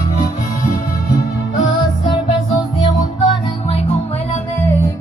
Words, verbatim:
(no speech)